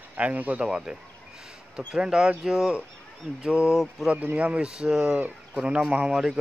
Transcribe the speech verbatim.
Iron को दबा दे। तो फ्रेंड, आज जो जो पूरा दुनिया में इस कोरोना महामारी